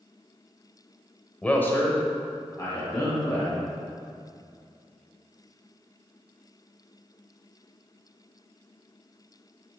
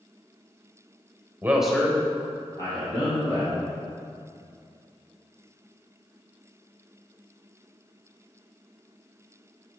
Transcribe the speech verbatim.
Well, sir, I have done the latter.